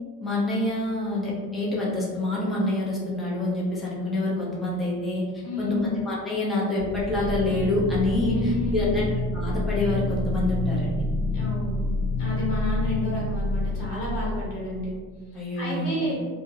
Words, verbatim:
మా అన్నయ్య అదే ఏంటి పెద్ద స్తమాను మా అన్నయ్య అరుస్తున్నాడు అని జెప్పేసి అనుకునేవారు కొంతమందైతే. హ్మ్. కొంతమంది మా అన్నయ్య నాతో ఎప్పటిలాగా లేడు అని మీరన్నట్టు బాధపడేవారు కొంతమందుంటారండి. అవును. అది మా నాన్న రెండో రకం అనమాట. చాలా బాధపడ్డాడండి. అయితే అయ్యయ్యో!